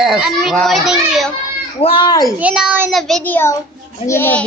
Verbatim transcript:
I'm recording wow. you. Why? You know, in the video. Yeah.